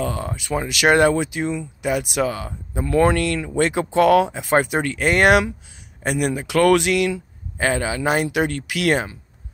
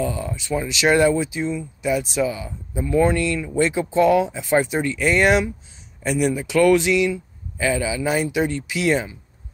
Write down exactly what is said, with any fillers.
Uh, just wanted to share that with you. That's uh, the morning wake-up call at five thirty a m and then the closing at uh, nine thirty p m